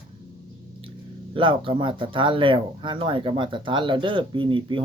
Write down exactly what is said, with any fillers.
ลาวก็มาตรฐานแล้วฮานอยก็มาตรฐานแล้วเด้อปีนี้ปี